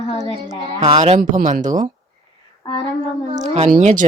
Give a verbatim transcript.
ఆరంభమందు అన్యజనులు